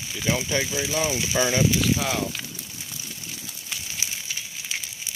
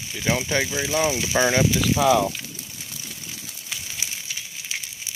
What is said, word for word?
It don't take very long to burn up this pile.